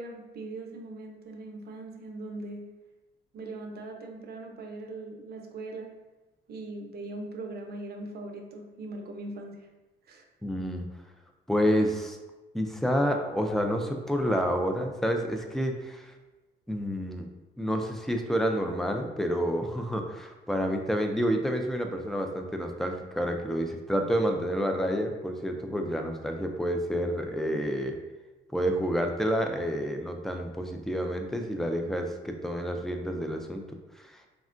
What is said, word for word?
viví ese momento en la infancia en donde me levantaba temprano para ir a la escuela y veía un programa y era mi favorito y marcó mi infancia. Mm, pues quizá, o sea, no sé por la hora, ¿sabes? Es que mm, no sé si esto era normal, pero para mí también, digo, yo también soy una persona bastante nostálgica ahora que lo dices. Trato de mantenerlo a raya, por cierto, porque la nostalgia puede ser, eh, puede jugártela eh, no tan positivamente si la dejas que tome las riendas del asunto.